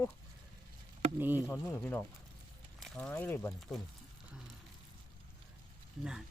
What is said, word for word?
นี่ถอนมือพี่น้องหายเลยบันตุนนั่น